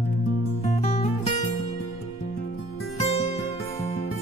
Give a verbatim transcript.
(no speech)